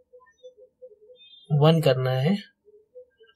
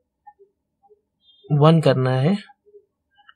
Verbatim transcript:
one करना है